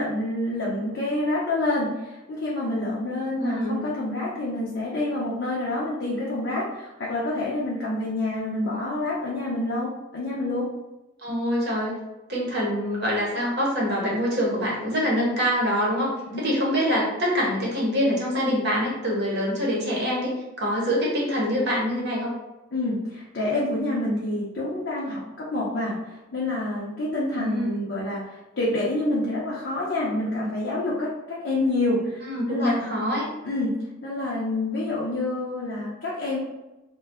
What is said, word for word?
lụm lụm cái rác đó lên, khi mà mình lượm lên mà không Ừm. có thùng rác thì mình sẽ đi vào một nơi nào đó mình tìm cái thùng rác, hoặc là có thể là mình cầm về nhà rồi mình bỏ rác ở nhà mình luôn ở nhà mình luôn. Ôi trời! Tinh thần, gọi là sao, góp phần bảo vệ môi trường của bạn cũng rất là nâng cao đó, đúng không? Thế thì không biết là tất cả những cái thành viên ở trong gia đình bạn ấy, từ người lớn cho đến trẻ em đi, có giữ cái tinh thần như bạn như thế này không? Ừm, trẻ em của nhà mình thì chúng đang học cấp một à, nên là cái tinh Ừm. thần, gọi là, triệt để như mình thì rất là khó nha, mình cần phải giáo dục các các em nhiều. Ừm, Nên công nhận là khó ấy. ừm, nên là ví dụ như là các em